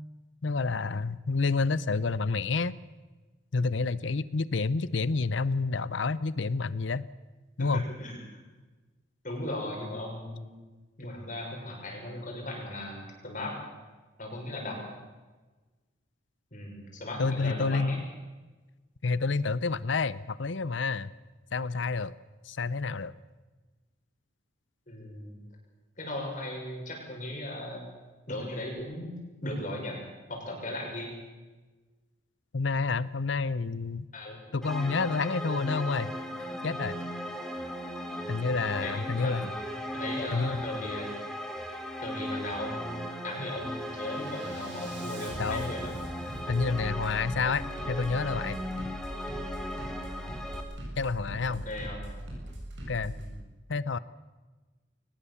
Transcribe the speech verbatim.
Nó gọi là liên quan tới sự gọi là mạnh mẽ, nên tôi nghĩ là chỉ dứt, dứt điểm dứt điểm gì nè ông đạo bảo ấy, dứt điểm mạnh gì đó, đúng không? Đúng rồi, nhưng mà ông nhưng mà thực ra không phải, nó có những bạn là smart, nó có nghĩa là đọc. Ừ, smart có tôi nghĩa là tôi nó tôi mạnh ấy. liên thì tôi liên tưởng tới mạnh đây, hợp lý rồi mà, sao mà sai được, sai thế nào được. Ừ. Thế thôi hôm nay chắc tôi nghĩ ờ, đỡ như đấy cũng được rồi nhỉ. Ông tổng kết lại đi. Hôm nay hả? Hôm nay thì Ờ, tôi cũng không nhớ tôi thắng hay thua nữa ông ơi, chết rồi. hình như tôi là thấy hình như là tôi thấy hình như ờ, là, thường thì thường thì lần nào ông thắng thì ông nhớ, nhưng mà lần nào ông thua thì ông phải đâu, nhớ. hình như là này là hòa hay sao ấy, theo tôi nhớ là vậy, chắc là hòa hay không. Ok không? Ok, thế thôi.